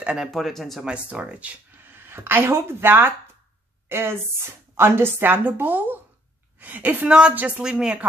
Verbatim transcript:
and I put it into my storage. I hope that is understandable. If not, just leave me a comment.